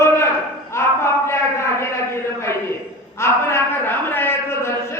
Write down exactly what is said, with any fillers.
आपापल्या जागेला गेलं पाहिजे. आपण आता रामरायाचं दर्शन